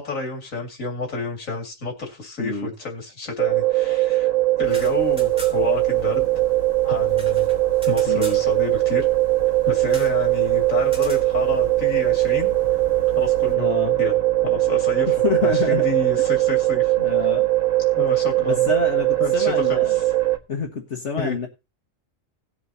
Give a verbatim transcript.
مطرة يوم شمس، يوم مطرة يوم شمس، تمطر في الصيف إمم. وتشمس في الشتا يعني. الجو هو أكيد برد عن مصر والسعودية بكتير، بس هنا يعني أنت عارف درجة الحرارة تيجي عشرين خلاص كله آه. يلا خلاص أصيف. عشرين دي صيف صيف صيف آه. آه، شكرا بس انا انا كنت الشتا سامع ان خلص. كنت سامع إيه ان